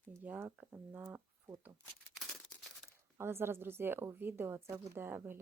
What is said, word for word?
як на фото. Але зараз, друзі, у відео це буде виглядати